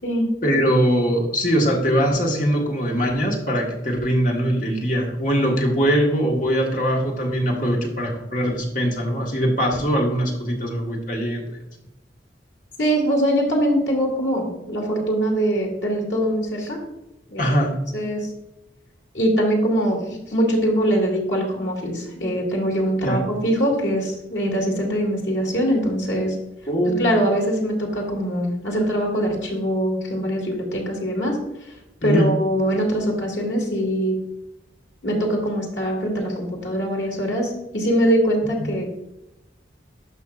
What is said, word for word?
Sí, Pero sí, o sea, te vas haciendo como de mañas para que te rinda, ¿no? El, el día. O en lo que vuelvo o voy al trabajo también aprovecho para comprar despensa, ¿no? Así de paso, algunas cositas me voy trayendo. Y así. sí, o sea, yo también tengo como la fortuna de tener todo muy cerca. Ajá, Entonces, y también como mucho tiempo le dedico al home office. Eh, tengo yo un trabajo claro. fijo que es eh, de asistente de investigación, entonces, pues Oh, claro, a veces sí me toca como hacer trabajo de archivo en varias bibliotecas y demás, ujú, pero en otras ocasiones sí me toca como estar frente a la computadora varias horas y sí me doy cuenta que